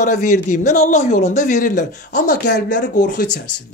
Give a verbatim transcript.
verdiğimden Allah yolunda verirlər. Amma qəlbləri qorxu içərisində.